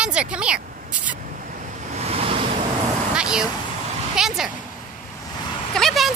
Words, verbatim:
Panzer, come here. Not you. Panzer. Come here, Panzer.